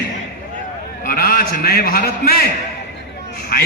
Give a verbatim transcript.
और आज नए भारत में